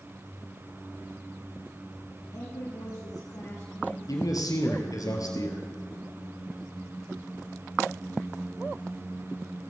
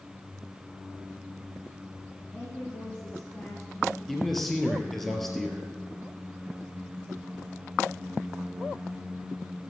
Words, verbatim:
Even the scenery is austere.